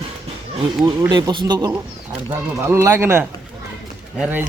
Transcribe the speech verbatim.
ওটাই পছন্দ করবো। আর যাকে ভালো লাগে না